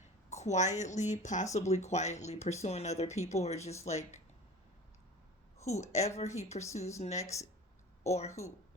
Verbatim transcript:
quietly, possibly quietly pursuing other people, or just like whoever he pursues next, or who